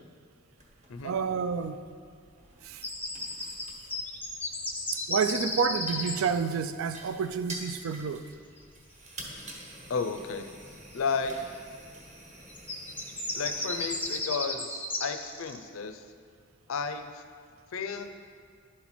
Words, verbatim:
Mm-hmm. Uh, why is it important to view challenges as opportunities for growth? Oh, okay. Like, like for me, because I experienced this, I failed